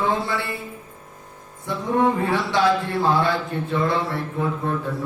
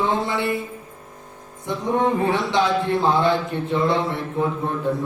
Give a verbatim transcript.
सदगुरु विहंताजी महाराज के चरणों में कोट कोट